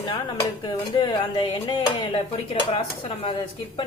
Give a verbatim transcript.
நம்மளுக்கு வந்து அந்த எண்ணெயில பொரிக்கிற ப்ராசஸை நம்ம அதை ஸ்கிப் பண்ணி